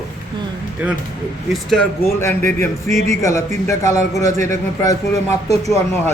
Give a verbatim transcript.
Star gold and radium three D colour, তিনটা colour করে আছে। এটা প্রাইস পড়বে মাত্র চুয়ান্ন হাজার।